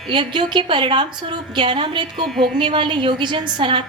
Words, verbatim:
यज्ञों के परिणाम स्वरूप ज्ञानामृत को भोगने वाले योगीजन सनातन